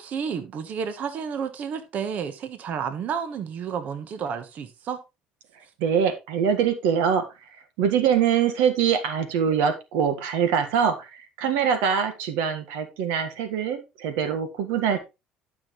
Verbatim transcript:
혹시 무지개를 사진으로 찍을 때 색이 잘 안 나오는 이유가 뭔지도 알 수 있어? 네, 알려드릴게요. 무지개는 색이 아주 옅고 밝아서 카메라가 주변 밝기나 색을 제대로 구분할